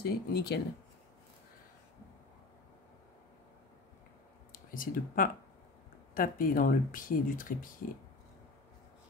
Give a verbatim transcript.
c'est nickel. Essayez de ne pas taper dans le pied du trépied.